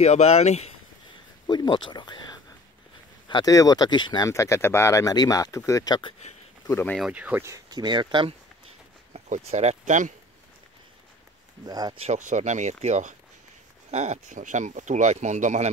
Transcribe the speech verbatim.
kiabálni, úgy mocorog. Hát ő volt a kis nem fekete bárány, mert imádtuk őt, csak tudom én, hogy, hogy kiméltem, meg hogy szerettem. De hát sokszor nem érti a, hát most nem a tulajt mondom, hanem